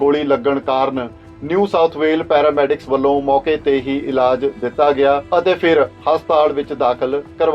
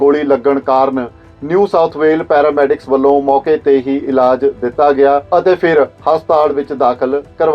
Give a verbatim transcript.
ਗੋਲੀ ਲੱਗਣ ਕਾਰਨ ਨਿਊ ਸਾਊਥ ਵੇਲ ਪੈਰਾਮੈਡਿਕਸ ਵੱਲੋਂ ਮੌਕੇ ਤੇ ਹੀ ਇਲਾਜ ਦਿੱਤਾ ਗਿਆ ਅਤੇ ਫਿਰ ਹਸਪਤਾਲ ਵਿੱਚ ਦਾਖਲ ਕਰਵਾਇਆ।